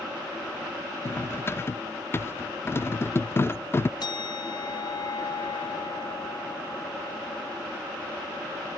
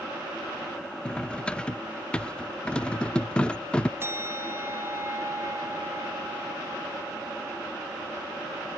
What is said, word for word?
(no speech)